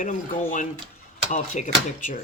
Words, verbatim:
Get them going, I'll take a picture.